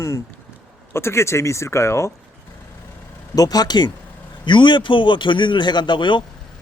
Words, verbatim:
음, 어떻게 재미있을까요? 노 파킹. 유에프오가 견인을 해간다고요?